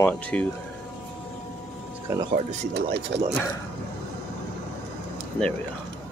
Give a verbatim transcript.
want to. It's kind of hard to see the lights. Hold on. There we go.